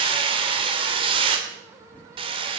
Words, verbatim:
(no speech)